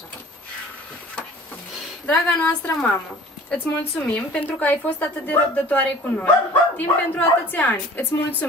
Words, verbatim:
Draga noastră mamă, îți mulțumim pentru că ai fost atât de răbdătoare cu noi timp pentru atâția ani. Îți mulțumim.